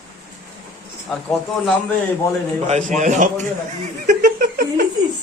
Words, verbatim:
আর কত নামবে বলেন।